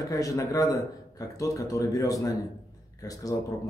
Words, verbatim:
Такая же награда, как тот, который берет знания, как сказал пророк